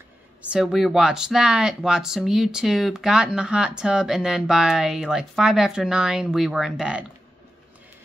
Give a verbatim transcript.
So we watched that, watched some YouTube, got in the hot tub, and then by like five after nine, we were in bed.